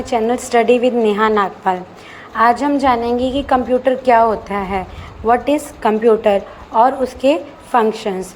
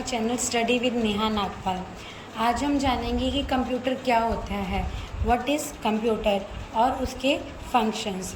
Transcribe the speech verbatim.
Channel study with Neha Nagpal. आज हम जानेंगे कि कंप्यूटर क्या होता है, व्हाट इज़ कंप्यूटर और उसके फंक्शंस।